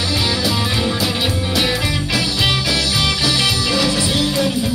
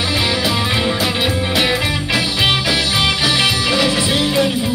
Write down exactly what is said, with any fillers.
(no speech)